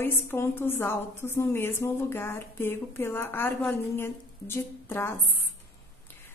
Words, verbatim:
dois pontos altos no mesmo lugar, pego pela argolinha de trás.